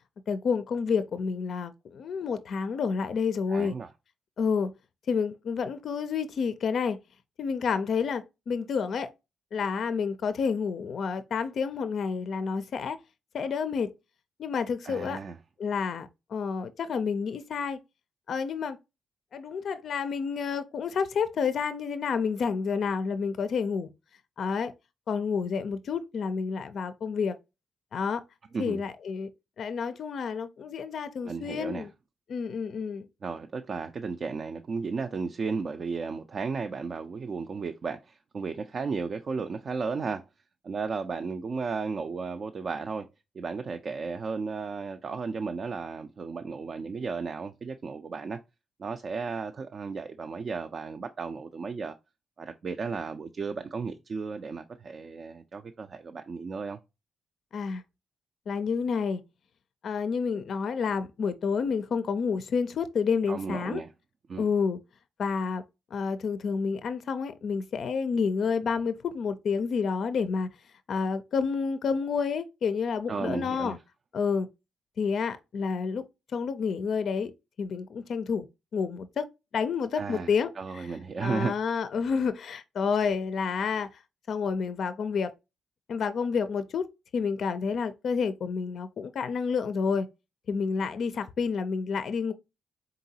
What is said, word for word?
Cái guồng công việc của mình là cũng một tháng đổ lại đây rồi. Tháng à? Ừ, thì mình vẫn cứ duy trì cái này. Thì mình cảm thấy là mình tưởng ấy, là á mình có thể ngủ, ờ, tám tiếng một ngày là nó sẽ sẽ đỡ mệt. Nhưng mà thực sự á À, là, ờ, chắc là mình nghĩ sai. Ờ, nhưng mà, ờ, đúng thật là mình, ờ, cũng sắp xếp thời gian như thế nào, mình rảnh giờ nào là mình có thể ngủ. Ấy, còn ngủ dậy một chút là mình lại vào công việc. Đó, thì lại lại nói chung là nó cũng diễn ra thường mình hiểu nè. xuyên. Ừm, ừm, ừm. Rồi, tức là cái tình trạng này nó cũng diễn ra thường xuyên bởi vì, à, một tháng nay bạn vào với cái guồng công việc của bạn, công việc nó khá nhiều, cái khối lượng nó khá lớn ha, thành ra là bạn cũng, a, ngủ, à, vô tội vạ thôi. Thì bạn có thể kể hơn, a, rõ hơn cho mình đó là thường bạn ngủ vào những cái giờ nào hông? Cái giấc ngủ của bạn á, nó sẽ thức ờ, dậy vào mấy giờ và bắt đầu ngủ từ mấy giờ? Và đặc biệt á là buổi trưa bạn có nghỉ trưa để mà có thể cho cái cơ thể của bạn nghỉ ngơi hông? À, là như này, ờ, như mình nói là buổi tối mình không có ngủ xuyên suốt từ đêm đến Công nhận sáng. nè, ừm, Ừ, và, ờ, thường thường mình ăn xong ấy, mình sẽ nghỉ ngơi ba mươi phút, một tiếng gì đó để mà, ờ, cơm cơm nguôi ấy, kiểu như là, bụng rồi đỡ mình hiểu nè. no. Ừ, thì á là lúc trong lúc nghỉ ngơi đấy thì mình cũng tranh thủ ngủ một giấc, đánh một giấc một À, tiếng. rồi mình hiểu. Đó, ừ, rồi là á xong rồi mình vào công việc. Em vào công việc một chút thì mình cảm thấy là cơ thể của mình nó cũng cạn năng lượng rồi, thì mình lại đi sạc pin là mình lại đi ngủ.